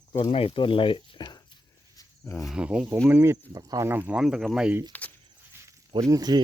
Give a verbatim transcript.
ต้นไม้ต้นอะไรของผมมันมีบักพร้าวน้ำหอมแต่ก็ไม่ผลที่